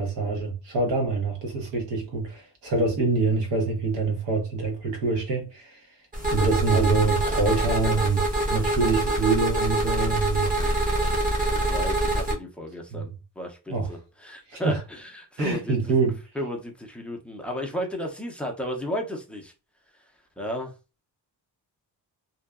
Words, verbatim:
Massage. Schau da mal nach, das ist richtig gut. Das ist halt aus Indien, ich weiß nicht, wie deine Frau zu der Kultur steht. Und das sind halt so Kräuter und natürlich Öle und so. Ich hatte die vorgestern, war spitze. fünfundsiebzig, fünfundsiebzig Minuten. Aber ich wollte, dass sie es hat, aber sie wollte es nicht. Ja.